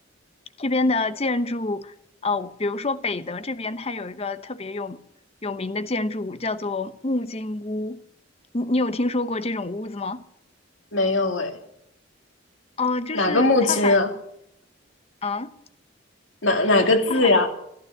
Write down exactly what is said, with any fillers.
这边的建筑，呃，比如说北德这边，它有一个特别有有名的建筑叫做木金屋，你你有听说过这种屋子吗？没有诶，哦，就哪个是木它反金啊？啊，哪哪个字呀？